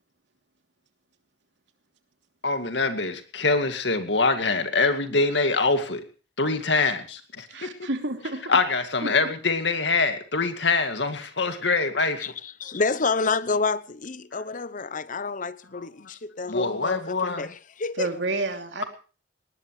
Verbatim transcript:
Oh man, that bitch killing shit, boy. I had everything they offered three times. I got some of everything they had three times on first grade. Right? That's why when I go out to eat or whatever, like I don't like to really eat shit that whole boy, what, boy? Day. For real. I